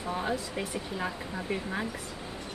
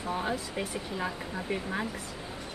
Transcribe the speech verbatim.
photos, basically like my boob mags.